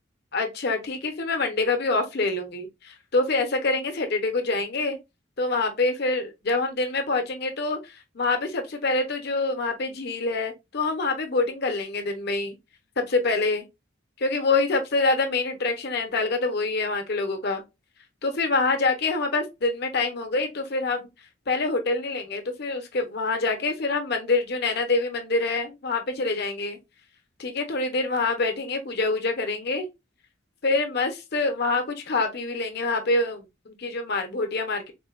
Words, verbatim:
अच्छा ठीक है, फिर मैं मंडे का भी ऑफ ले लूंगी। तो फिर ऐसा करेंगे, सैटरडे को जाएंगे। तो वहां पे फिर जब हम दिन में पहुंचेंगे तो वहां पे सबसे पहले तो जो वहां पे झील है, तो हम वहां पे बोटिंग कर लेंगे दिन में ही सबसे पहले। क्योंकि वो ही सबसे ज्यादा मेन अट्रैक्शन है नैनीताल का, तो वही है वहाँ के लोगों का। तो फिर वहां जाके हमारे पास दिन में टाइम हो गई, तो फिर हम पहले होटल नहीं लेंगे, तो फिर उसके वहां जाके फिर हम मंदिर, जो नैना देवी मंदिर है वहां पे चले जाएंगे। ठीक है, थोड़ी देर वहां बैठेंगे, पूजा वूजा करेंगे। फिर मस्त वहां कुछ खा पी भी लेंगे वहां पे, उनकी जो मार भोटिया मार्केट